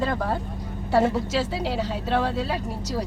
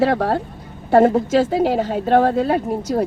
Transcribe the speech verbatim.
హైదరాబాద్ తను బుక్ చేస్తే నేను హైదరాబాద్ వెళ్ళి అటు నుంచి